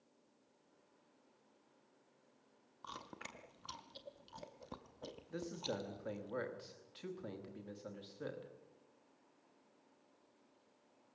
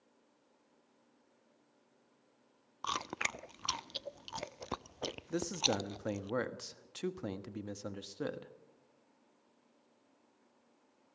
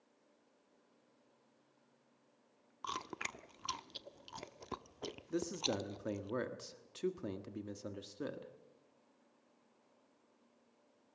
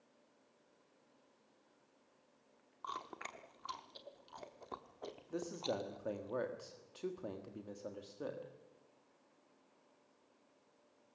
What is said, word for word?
This is done in plain words, too plain to be misunderstood.